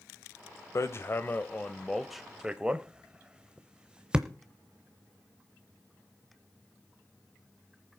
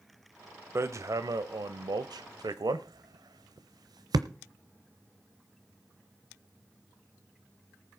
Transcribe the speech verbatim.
Sledgehammer on mulch, take one.